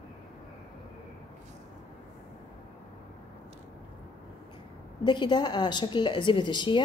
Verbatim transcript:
ده كده شكل زبدة الشيا.